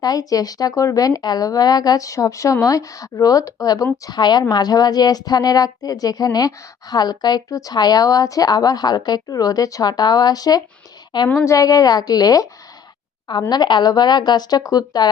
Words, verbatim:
তাই চেষ্টা করবেন অ্যালোভেরা গাছ সবসময় রোদ এবং ছায়ার মাঝামাঝি স্থানে রাখতে, যেখানে হালকা একটু ছায়াও আছে আবার হালকা একটু রোদের ছটাও আসে। এমন জায়গায় রাখলে আপনার অ্যালোভেরা গাছটা খুব তাড়া